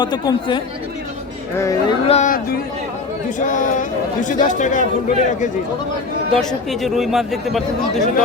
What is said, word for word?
কত কমছে এগুলা দুশো দুশো দশ টাকা পনেরো টাকা কেজি। দর্শক এই যে রুই মাছ দেখতে পাচ্ছেন দুশো